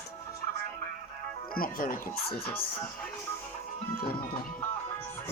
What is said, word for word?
Not very good scissors. Do another.